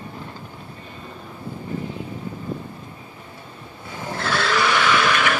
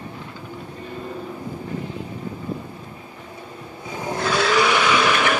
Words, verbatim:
(no speech)